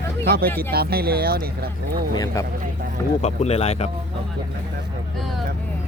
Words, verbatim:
เข้าไปติดตามให้แล้วนี่ครับโอ้เนี่ยครับโอ้ขอบคุณหลายๆครับ